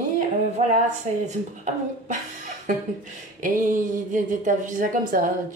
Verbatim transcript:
Et euh, voilà, c'est pas bon. Et t'as vu ça comme ça.